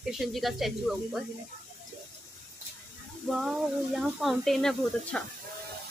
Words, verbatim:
कृष्ण जी का स्टैचू है ऊपर। वाह, यहाँ फाउंटेन है बहुत अच्छा।